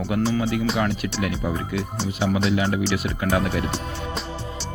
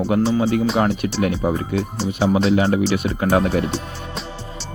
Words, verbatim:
മുഖമൊന്നും അധികം കാണിച്ചിട്ടില്ല. ഇനിയിപ്പോൾ അവർക്ക് സമ്മതമില്ലാണ്ട് വീഡിയോസ് എടുക്കണ്ടെന്ന് കരുതി.